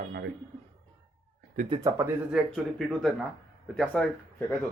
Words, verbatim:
लागणार आहे. ते ते चपातीचं जे ॲक्च्युली पीठ होतं ना तर ते असं फेकायचं होतं.